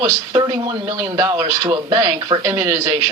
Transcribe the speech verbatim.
was thirty-one million dollars to a bank for immunization.